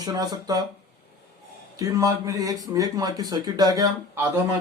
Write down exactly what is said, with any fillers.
Question आ सकता है। तीन मार्क में एक एक मार्क की सर्किट डायग्राम, आधा मार्क